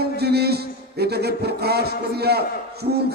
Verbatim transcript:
জিনিস এটাকে প্রকাশ করিয়া চুল